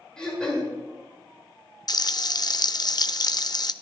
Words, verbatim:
(no speech)